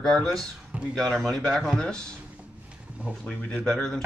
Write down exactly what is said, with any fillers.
Regardless, we got our money back on this. Hopefully we did better than